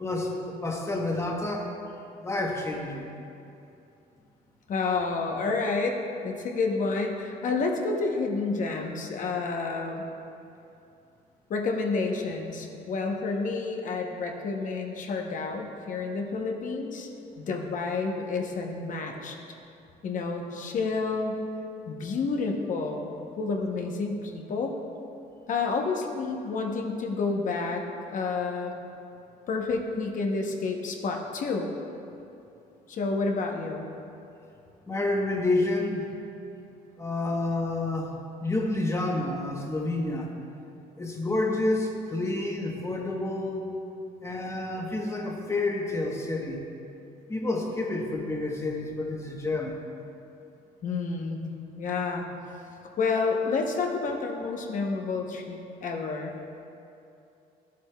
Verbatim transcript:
Was Pastel Vedanta life changing? Uh, all right, that's a good one. Uh, let's go to hidden gems. Um, recommendations. Well, for me, I'd recommend Siargao here in the Philippines. The vibe is unmatched. You know, chill, beautiful, full of amazing people. I always leave wanting to go back. Uh, perfect weekend escape spot too. So, what about you? My recommendation, uh, Ljubljana, Slovenia. It's gorgeous, clean, affordable, and feels like a fairy tale city. People skip it for bigger cities, but it's a gem. Hmm. Yeah. Well, let's talk about our most memorable trip ever.